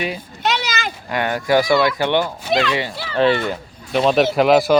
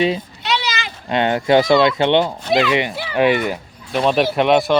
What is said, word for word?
সবাই খেলো দেখি, এই যে তোমাদের খেলা সব